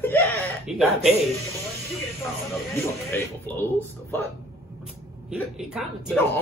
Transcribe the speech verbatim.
Yeah. He got paid. I don't know. You don't pay for flows. The fuck? He, he kind of.